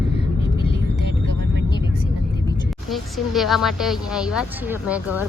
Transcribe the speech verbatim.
vaccine લેવા માટે અહીંયા આવ્યા છીએ અમે ગવર્મેન્ટ